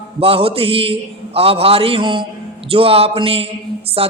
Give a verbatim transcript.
बहुत ही आभारी हूँ जो आपने